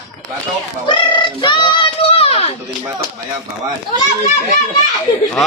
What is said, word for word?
Batok, bawa. Tutupin batok, bayar bawah.